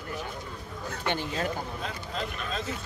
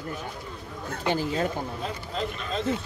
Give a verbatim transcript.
ಅದಕ್ಕೆ ನಿಂಗೆ ಹೇಳ್ತಾನೆ